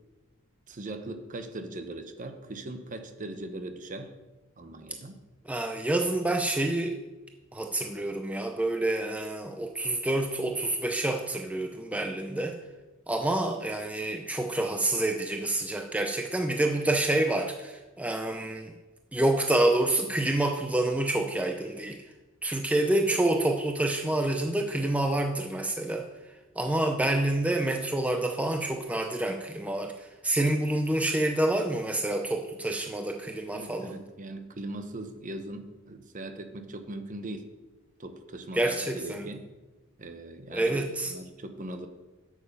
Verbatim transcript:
Sıcaklık kaç derecelere çıkar? Kışın kaç derecelere düşer Almanya'da? Ee, yazın ben şeyi hatırlıyorum ya böyle e, otuz dört otuz beşi hatırlıyorum Berlin'de. Ama yani çok rahatsız edici bir sıcak gerçekten. Bir de burada şey var. Em, Yok, daha doğrusu klima kullanımı çok yaygın değil. Türkiye'de çoğu toplu taşıma aracında klima vardır mesela. Ama Berlin'de metrolarda falan çok nadiren klima var. Senin bulunduğun şehirde var mı mesela toplu taşımada klima Evet, falan? evet. Yani klimasız yazın seyahat etmek çok mümkün değil. Toplu taşımalar hele Gerçekten. ki. Ee, gerçekten Evet. onlar çok bunalım.